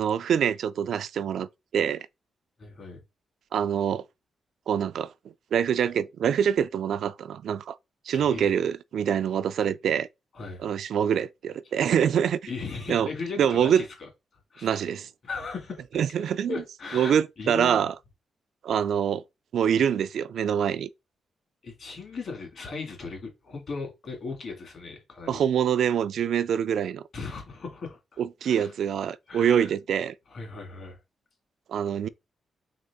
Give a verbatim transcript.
の、船ちょっと出してもらって、はいはい。あの、こうなんか、ライフジャケットライフジャケットもなかったな。なんか、シュノーケええ。ルみたいの渡されて、はい。よし、潜れって言われて。でえ、ライもフジャケットなでも潜っしっすか？なしです。潜ったええ。ら、あの、もういるんですよ、目の前に。え、チンメダルサイズどれぐほんとの、え、大きいやつですよね、かなあ、り。本物でもうじゅうメートルぐらいのおっきいやつが泳いでてはいはいはい。あの、に